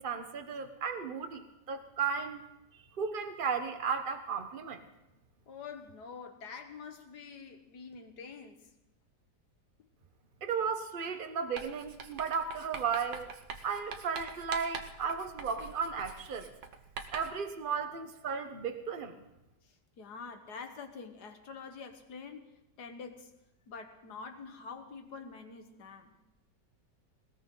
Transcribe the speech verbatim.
sensitive, and moody, the kind who can carry out a compliment. Oh no, that must be been intense. It was sweet in the beginning, but after a while, I felt like I was walking on eggshells. Every small thing felt big to him. Yeah, that's the thing. Astrology explained tendencies, but not how people manage them.